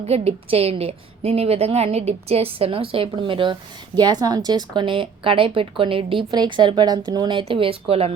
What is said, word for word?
Dip చేయండి. నేను ఈ విధంగా అన్నీ డిప్ చేస్తాను. సో ఇప్పుడు మీరు గ్యాస్ ఆన్ చేసుకొని కడాయి పెట్టుకొని డీప్ ఫ్రైకి సరిపడంత నూనె అయితే వేసుకోవాలన్నమాట.